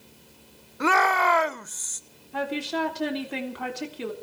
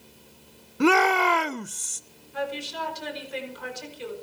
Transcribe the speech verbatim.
Loose! Have you shot anything particular?